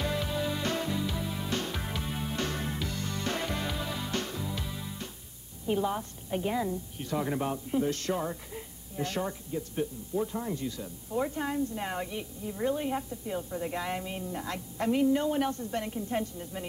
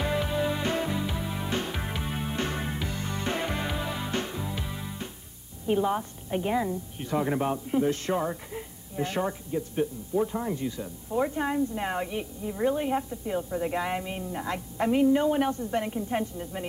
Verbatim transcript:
He lost again. She's talking about the shark. Yeah. The shark gets bitten four times, you said. Four times now. You, you really have to feel for the guy. I mean, I, I mean, no one else has been in contention as many